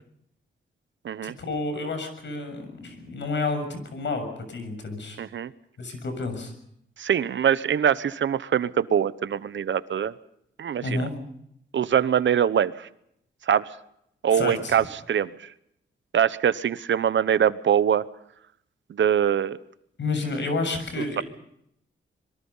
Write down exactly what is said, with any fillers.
Uhum, Tipo, eu acho que não é algo tipo mau para ti, entendes? uhum. É assim que eu penso. Sim, mas ainda assim ser uma ferramenta boa ter na humanidade, tá a ver? Imagina, Uhum. usando de maneira leve, sabes? Ou em Certo. casos extremos. Eu acho que assim seria uma maneira boa de. Imagina, eu acho que